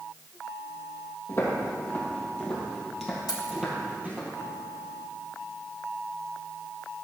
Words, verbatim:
(no speech)